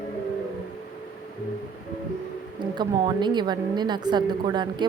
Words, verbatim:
ఇంకా మార్నింగ్ ఇవన్నీ నాకు సర్దుకోవడానికే